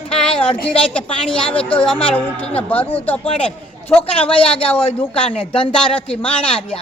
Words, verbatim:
થાય અડધી રાતે પાણી આવે તો અમારે ઉઠીને ભરવું તો પડે. છોકરા વયા ગયા હોય દુકાને, ધંધા નથી, માણા રહ્યા.